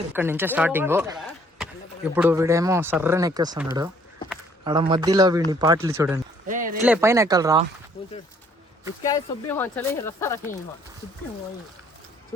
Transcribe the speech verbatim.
ఇక్కడ నుంచే స్టార్టింగ్. ఇప్పుడు వీడేమో సర్రని ఎక్కేస్తున్నాడు. ఆడ మధ్యలో వీడిని పాటలు చూడండి. ఇట్లే పైన ఎక్కాలరా.